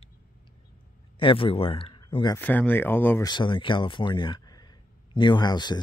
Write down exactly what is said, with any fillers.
everywhere. We've got family all over Southern California. New houses.